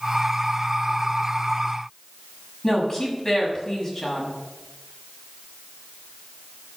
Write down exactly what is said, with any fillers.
No, keep there, please, John.